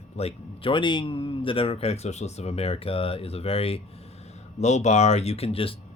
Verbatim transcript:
like joining the Democratic Socialists of America is a very low bar. You can just